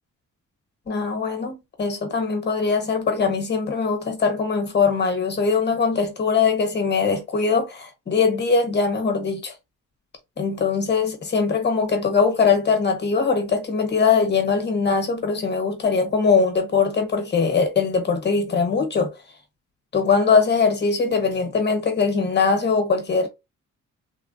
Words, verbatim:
Ah, bueno, eso también podría ser porque a mí siempre me gusta estar como en forma. Yo soy de una contextura de que si me descuido diez días, ya mejor dicho. Entonces, siempre como que toca buscar alternativas. Ahorita estoy metida de lleno al gimnasio, pero sí me gustaría como un deporte porque el, el deporte distrae mucho. Tú cuando haces ejercicio, independientemente que el gimnasio o cualquier